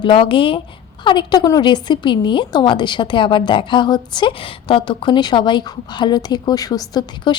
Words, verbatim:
ব্লগে আরেকটা কোনো রেসিপি নিয়ে তোমাদের সাথে আবার দেখা হচ্ছে। ততক্ষণে সবাই খুব ভালো থেকো, সুস্থ থেকো,